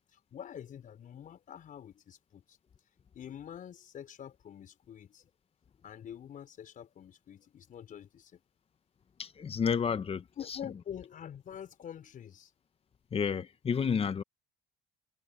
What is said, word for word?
Why is it that no matter how it is put, a man's sexual promiscuity and a woman's sexual promiscuity is not judged the same? It's never just the Even same. in advanced countries, Yeah, even in advance.